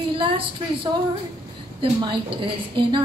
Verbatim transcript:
Last resort, the might is in our